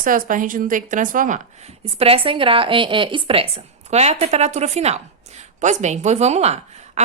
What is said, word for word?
para a gente não ter que transformar. Expressa, em gra... é, é, expressa. Qual é a temperatura final? Pois bem, pois vamos lá.